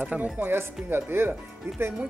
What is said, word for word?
Quem não conhece pingadeira, e tem muito